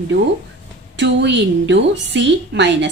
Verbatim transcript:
into two into C minus